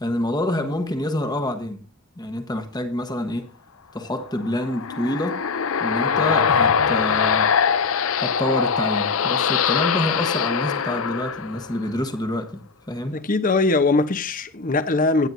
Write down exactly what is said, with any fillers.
يعني الموضوع ده ممكن يظهر اه بعدين. يعني انت محتاج مثلا ايه، تحط بلان طويلة ان انت هت هتطور التعليم، بس الكلام ده هيأثر على الناس بتاعت دلوقتي، الناس اللي بيدرسوا دلوقتي، فاهم؟ اكيد اه، هي وما فيش نقله من